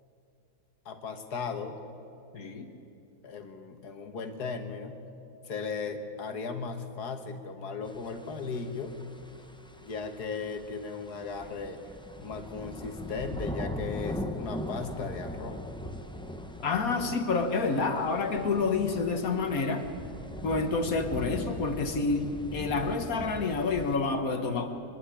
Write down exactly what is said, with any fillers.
apastado, en, en un buen término, se le haría más fácil tomarlo con el palillo, ya que tiene un agarre más consistente, ya que es una pasta de arroz. Ah, sí, pero es verdad, ahora que tú lo dices de esa manera, pues entonces por eso, porque si el arroz está graneado, ellos no lo van a poder tomar